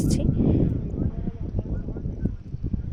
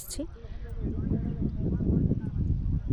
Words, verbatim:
আসছি।